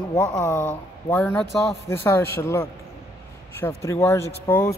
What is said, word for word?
Uh, wire nuts off. This is how it should look. Should have three wires exposed.